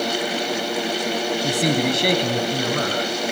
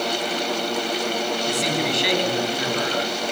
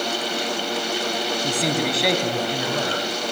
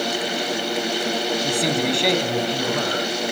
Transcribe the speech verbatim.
You seem to be shaking with fear.